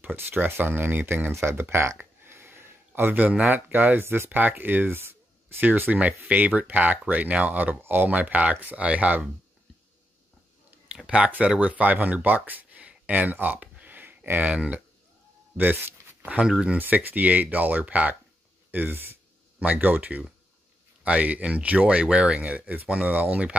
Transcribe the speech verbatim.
put stress on anything inside the pack. Other than that, guys, this pack is seriously my favorite pack right now out of all my packs. I have packs that are worth five hundred bucks and up. And this one hundred sixty-eight dollar pack is my go-to. I enjoy wearing it. It's one of the only packs